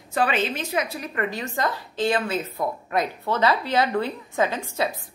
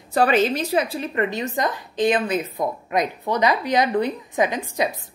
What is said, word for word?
So our aim is to actually produce a A M waveform, right? For that we are doing certain steps.